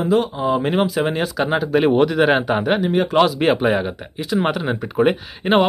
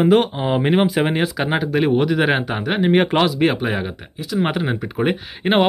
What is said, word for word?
ಒಂದು minimum seven years ಕರ್ನಾಟಕದಲ್ಲಿ ಓದಿದ್ದಾರೆ ಅಂತ ಅಂದರೆ ನಿಮಗೆ ಕ್ಲಾಸ್ ಬಿ ಅಪ್ಲೈ ಆಗುತ್ತೆ. ಇಷ್ಟನ್ನು ಮಾತ್ರ ನೆನ್ಪಿಟ್ಕೊಳ್ಳಿ. ಇನ್ನು